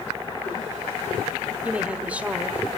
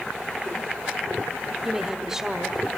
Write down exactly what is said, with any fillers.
You may have me shod.